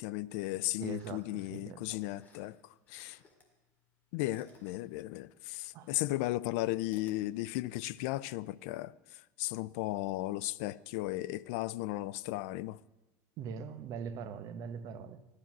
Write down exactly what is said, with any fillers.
effettivamente Sì, esatto, sì, similitudini così esatto. nette, ecco. Bene, bene, bene, bene. È sempre bello parlare di- dei film che ci piacciono perché sono un po' lo specchio e, e plasmano la nostra anima. Vero? Belle parole, belle parole.